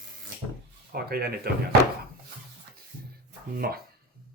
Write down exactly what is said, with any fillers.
Aika jännitön ja saa. No.